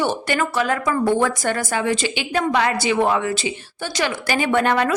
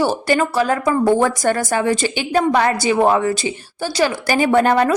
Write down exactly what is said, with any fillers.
તો તેનો કલર પણ બહુ જ સરસ આવ્યો છે, એકદમ બાર જેવો આવ્યો છે। તો ચલો તેને બનાવવાનું